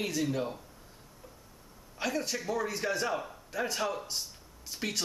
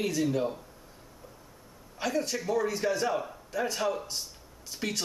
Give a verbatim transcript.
Easy no. I gotta check more of these guys out. That's how speechless